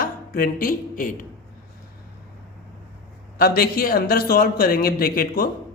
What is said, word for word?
Twenty eight. अब देखिए अंदर सॉल्व करेंगे ब्रैकेट को,